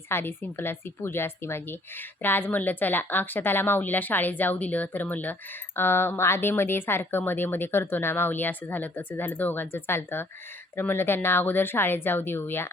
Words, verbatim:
साधी सिंपल अशी पूजा असते माझी। तर आज म्हणलं चला अक्षताला माऊलीला शाळेत जाऊ दिलं, तर म्हणलं आधेमध्ये सारखं मध्ये मध्ये करतो ना माऊली, असं झालं तसं झालं दोघांचं चालतं, तर म्हणलं त्यांना अगोदर शाळेत जाऊ देऊया